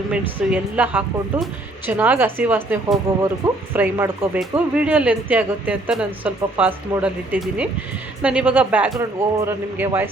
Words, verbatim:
ಮೆಣಸು ಎಲ್ಲ ಹಾಕ್ಕೊಂಡು ಚೆನ್ನಾಗಿ ಹಸಿ ವಾಸನೆ ಹೋಗೋವರೆಗೂ ಫ್ರೈ ಮಾಡ್ಕೋಬೇಕು. ವಿಡಿಯೋ ಲೆಂತಿ ಆಗುತ್ತೆ ಅಂತ ನಾನು ಸ್ವಲ್ಪ ಫಾಸ್ಟ್ ಮೋಡಲ್ಲಿ ಇಟ್ಟಿದ್ದೀನಿ. ನಾನು ಇವಾಗ ಬ್ಯಾಕ್ಗ್ರೌಂಡ್ ಓವರ್ ನಿಮಗೆ ವಾಯ್ಸ್